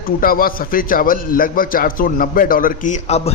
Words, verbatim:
टूटा हुआ सफ़ेद चावल लगभग चार सौ नब्बे डॉलर की अब